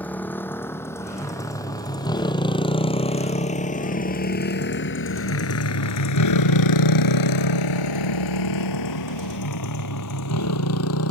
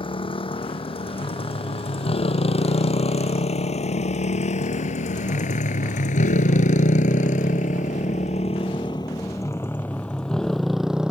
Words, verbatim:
(no speech)